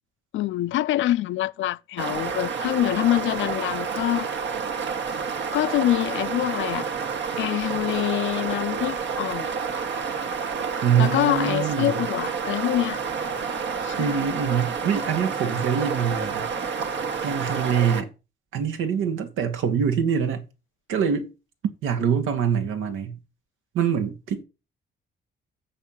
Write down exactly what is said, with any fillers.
อืม ถ้าเป็นอาหารหลัก ๆ แถว เอ่อ ภาคเหนือ ถ้ามันจะดัง ๆ ก็ ก็จะมีไอ้พวกอะไรอะ แกงฮังเล น้ำพริกอ่อง อืแล้วก็ไอ้ไส้ม อั่ว อะไรพวกเนี้ย เคย อือฮึ อุ๊ย อันนี้ผมเคยได้ยินมา แกงฮังเลเนี่ย อันนี้เคยได้ยินตั้งแต่ผมอยู่ที่นี่แล้วเนี่ย ก็เลยอยากรู้ว่าประมาณไหน ๆ มันเหมือนพริก